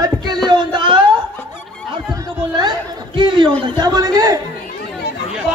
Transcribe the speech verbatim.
के लिए होता आप सबको बोल रहे हैं के लिए होता क्या बोलेंगे